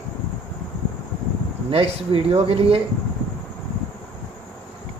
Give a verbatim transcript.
next video के लिए